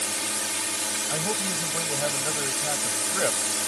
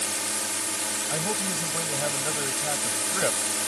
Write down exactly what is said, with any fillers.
I hope he isn't going to have another attack of grip.